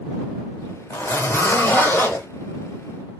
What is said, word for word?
(no speech)